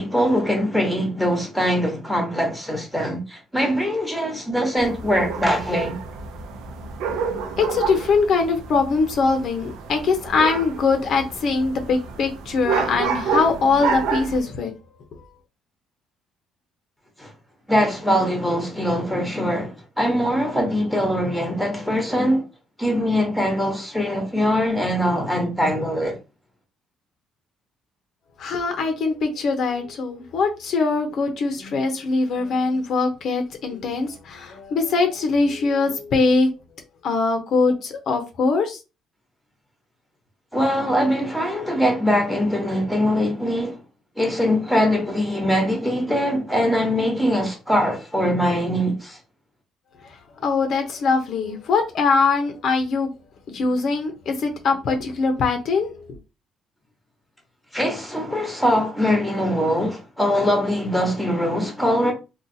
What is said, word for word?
People who can create those kind of complex system. My brain just doesn't work that way. It's a different kind of problem solving. I guess I'm good at seeing the big picture and how all the pieces fit. That's valuable skill for sure. I'm more of a detail-oriented person. Give me a tangled string of yarn and I'll untangle it. Ha, I can picture that. So, what's your go to stress reliever when work gets intense? Besides delicious baked uh, goods, of course. Well, I've been trying to get back into knitting lately. It's incredibly meditative, and I'm making a scarf for my niece. Oh, that's lovely. What yarn are you using? Is it a particular pattern? It's super soft merino wool, a lovely dusty rose color.